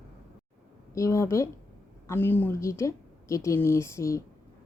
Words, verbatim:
এভাবে আমি মুরগিটা কেটে নিয়েছি।